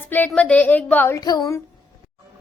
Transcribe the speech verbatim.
plate मध्ये एक bowl ठेवून